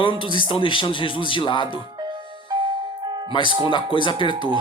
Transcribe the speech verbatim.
Quantos estão deixando Jesus de lado? Mas quando a coisa apertou,